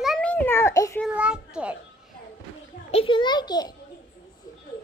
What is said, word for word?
Let me know if you like it. If you like it.